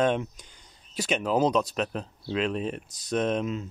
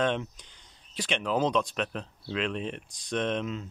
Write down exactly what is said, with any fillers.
Um, just get normal Doctor Pepper, really. It's um,